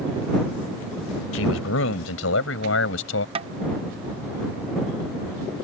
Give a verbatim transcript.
She was groomed until every wire was taut.